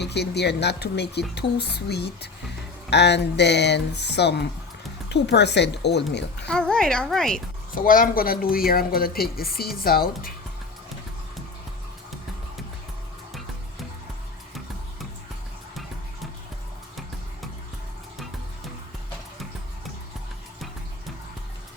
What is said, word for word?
in there, not to make it too sweet, and then some two percent oat milk. All right, all right. So what I'm gonna do here, I'm gonna take the seeds out.